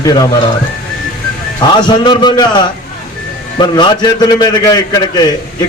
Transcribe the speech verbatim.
NT Ramarao. ఆ సందర్భంగా మరి నా చేతుల మీదుగా ఇక్కడికి